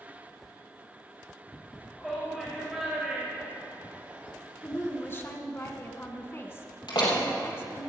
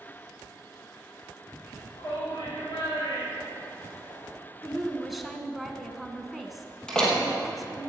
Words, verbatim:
The moon was shining brightly upon her face, and her lips